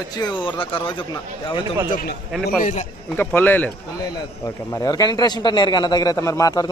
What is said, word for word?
వచ్చి ఒక అరవై చొప్పున యాభై తొమ్మిది చొప్పున ఇంకా పొల్ల వేయలేదు. ఓకే, మరి ఎవరికైనా ఇంట్రెస్ట్ ఉంటే నేరుగా అన్న దగ్గర అయితే మరి మాట్లాడుకుంటాం.